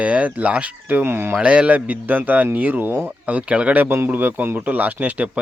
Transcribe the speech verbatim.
last ಮಳೆ ಎಲ್ಲ ಬಿದ್ದಂಥ ನೀರು ಅದು ಕೆಳಗಡೆ ಬಂದುಬಿಡ್ಬೇಕು ಅಂದ್ಬಿಟ್ಟು ಲಾಸ್ಟ್ನೇ ಸ್ಟೆಪ್